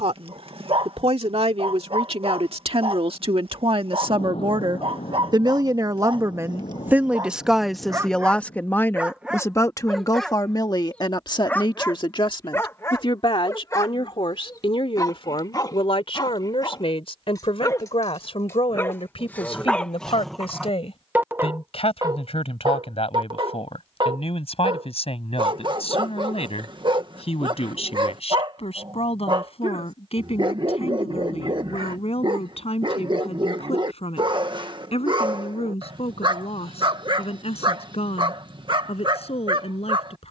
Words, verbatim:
cotton. The poison ivy was reaching out its tendrils to entwine the summer border. The millionaire lumberman, thinly disguised as the Alaskan miner, was about to engulf our Millie and upset nature's adjustment. With your badge, on your horse, in your uniform, will I charm nursemaids and prevent the grass from growing under people's feet in the park this day. Then Catherine had heard him talk in that way before, and knew in spite of his saying no that sooner or later he would do as she wished. Were sprawled on the floor, gaping rectangularly where a railroad timetable had been clipped from it. Everything in the room spoke of a loss, of an essence gone, of its soul and life departed.